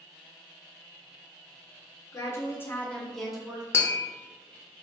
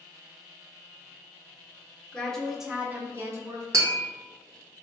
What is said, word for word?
Gradually Tad and Em began to work